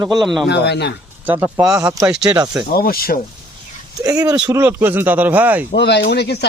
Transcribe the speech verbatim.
করলাম না আমরা ভাই না চারটা পা হাত পা স্ট্রেট আছে অবশ্যই একেবারে শুরু লোড করেছেন দাদার ভাই ও ভাই উনি কি